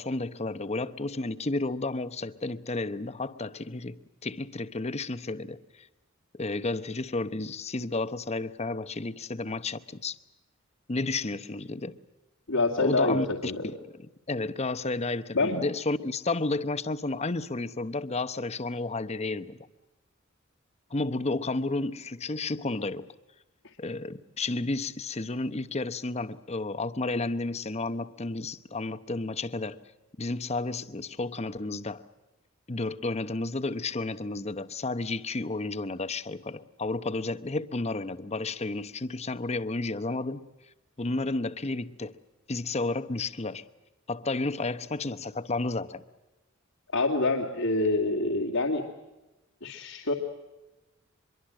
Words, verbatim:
son dakikalarda gol attı. Osimhen iki bir oldu ama offside'den iptal edildi. Hatta teknik, teknik direktörleri şunu söyledi. E, gazeteci sordu. Siz Galatasaray ve Fenerbahçe ile ikisi de maç yaptınız. Ne düşünüyorsunuz dedi. Galatasaray daha iyi bir takımdı. Evet, Galatasaray daha iyi bir takımdı. Sonra İstanbul'daki maçtan sonra aynı soruyu sordular. Galatasaray şu an o halde değil dedi. Ama burada Okan Buruk'un suçu şu konuda yok. Ee, şimdi biz sezonun ilk yarısından e, Alkmaar'a elendiğimiz sene o anlattığımız anlattığın maça kadar bizim sağ ve sol kanadımızda dörtlü oynadığımızda da üçlü oynadığımızda da sadece iki oyuncu oynadı aşağı yukarı. Avrupa'da özellikle hep bunlar oynadı. Barış'la Yunus. Çünkü sen oraya oyuncu yazamadın. Bunların da pili bitti. Fiziksel olarak düştüler. Hatta Yunus Ajax maçında sakatlandı zaten. Abi ben ee, yani şöyle